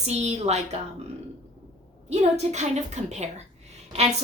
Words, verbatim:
see like, um, you know, to kind of compare. And so